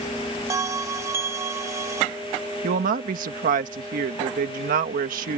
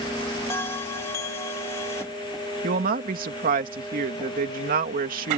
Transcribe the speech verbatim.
You will not be surprised to hear that they do not wear shoes